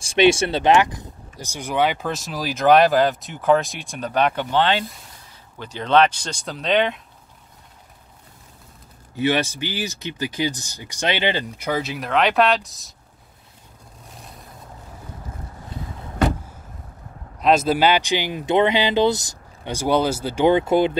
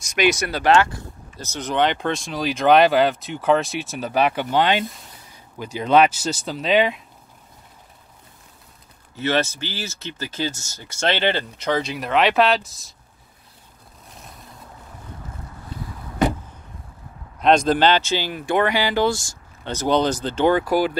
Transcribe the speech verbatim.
space in the back. This is where I personally drive. I have two car seats in the back of mine with your latch system there. U S Bs, keep the kids excited and charging their iPads. Has the matching door handles as well as the door code there.